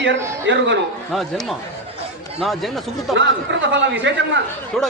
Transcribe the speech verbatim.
ఎరుగను నా జన్మ నా జన్మ సుకృత నా సుకృత ఫల విశేషంగా చూడ